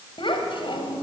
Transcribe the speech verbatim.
Okay